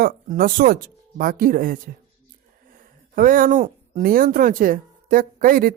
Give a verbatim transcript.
નસો જ બાકી રહે છે. હવે આનું નિયંત્રણ છે તે કઈ રીતે